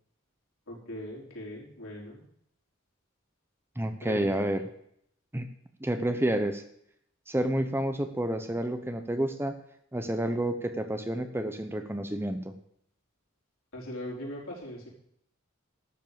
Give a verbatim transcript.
Ok, ok, bueno. Ok, a ver, ¿qué prefieres? ¿Ser muy famoso por hacer algo que no te gusta, hacer algo que te apasione pero sin reconocimiento? Hacer algo que me apasione, sí.